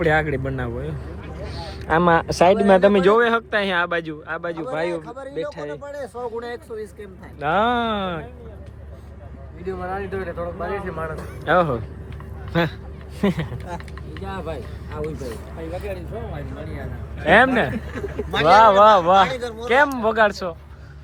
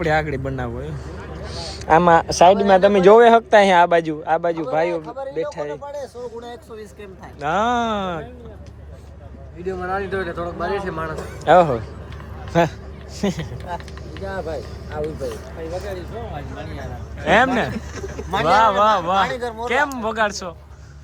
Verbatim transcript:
આપણે આગળ બનાવો. આમાં સાઈડમાં તમે જોવે શકતા અહીંયા આ બાજુ આ બાજુ ભાઈઓ બેઠા છે. સો ગુણ્યા એકસો વીસ કેમ થાય? હા વિડિયો બનાવી દો એટલે થોડો બને છે માણસ. ઓહો હા જા ભાઈ આવું ભાઈ ભાઈ વગાડી છો આજ મણિયાના એમ ને? વાહ વાહ વાહ. કેમ વગાડશો?